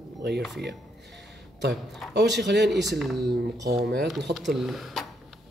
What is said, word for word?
نغير فيها. طيب اول شيء خلينا نقيس المقاومات، نحط